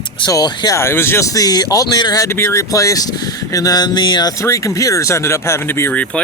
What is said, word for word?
So yeah, it was just the alternator had to be replaced, and then the uh, three computers ended up having to be replaced.